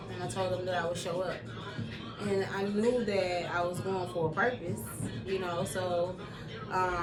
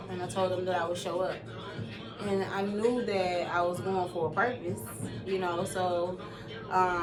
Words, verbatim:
and I told them that I would show up. And I knew that I was going for a purpose, you know, so um,